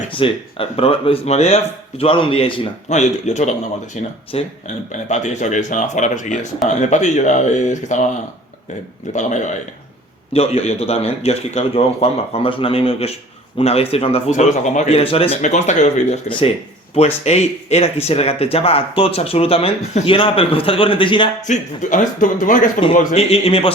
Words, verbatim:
Sí, però m'hauria de jugar un dia a Xina. No, jo, jo he jugat alguna volta a Xina. Sí? En el, en el pati, això que s'anava fora perseguides. En el pati jo era des que estava de, de Palomero ahí. Jo, jo, jo totalment. Jo és que jo amb Juanma. Juanma és un amic meu que és una bestia jugant de futbol. Saludos a Juanma, que aleshores... me, me consta que dos vídeos, crec. Sí. Pues ell era qui se regatejava a tots absolutament i jo anava pel costat corrent de Xina. Sí, a més, tu, tu m'ho has per vols, eh? I, i, i me